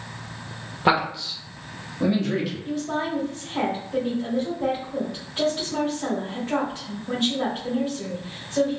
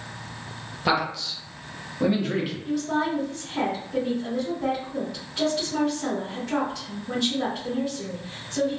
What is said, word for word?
Facts. Women freak. He was lying with his head beneath a little bed quilt, just as Marcella had dropped him when she left the nursery, so he